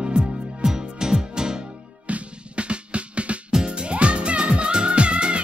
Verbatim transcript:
(no speech)